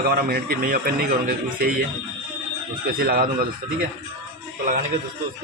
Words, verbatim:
हमारा minute kit में ही open नहीं करूँगा क्योंकि सही है, उसको ऐसे लगा दूँगा दोस्तों। ठीक है, तो लगाने के दोस्तों